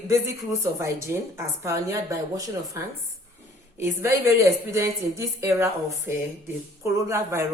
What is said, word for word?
basic rules of hygiene as pioneered by washing of hands. Is very, very expedient in this era of uh, the coronavirus.